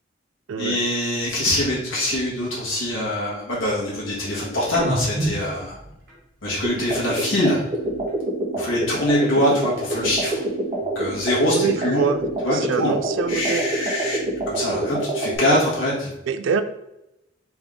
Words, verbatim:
Ouais. Et qu'est-ce qu'il y avait qu'est-ce qu'il y a eu d'autre aussi, heu? Ouais, bah, au niveau des téléphones portables, hein, ça a été, heu moi j'ai connu le téléphone à fil. Il fallait tourner le doigt, tu vois, pour faire le chiffre. Donc heu, zéro c'était Oui, je plus vois. tu vois, du C'est un coup, ancien modèle. comme ça, hop, tu te fais quatre après t Mais d'ailleurs